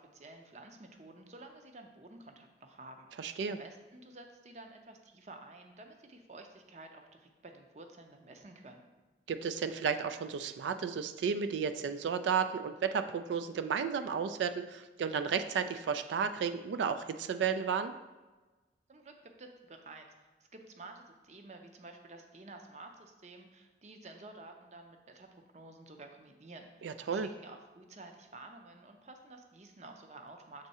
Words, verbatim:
speziellen Pflanzmethoden, solange sie dann Bodenkontakt noch haben. Am Verstehe. besten, du setzt sie dann etwas tiefer ein, damit sie die Feuchtigkeit auch direkt bei den Wurzeln dann messen können. Gibt es denn vielleicht auch schon so smarte Systeme, die jetzt Sensordaten und Wetterprognosen gemeinsam auswerten, die und dann rechtzeitig vor Starkregen oder auch Hitzewellen warnen? Zum Glück gibt es sie bereits. Es gibt smarte Systeme, wie zum Beispiel das ENA Smart System, die Sensordaten dann mit Wetterprognosen sogar kombinieren. Ja, Sie toll. schicken auch frühzeitig Warnungen und passen das Gießen auch sogar automatisch